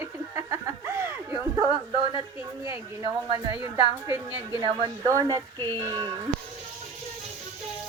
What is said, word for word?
Yung do donut king niya, ginawang ano, yung Dunkin niya, ginawang donut king.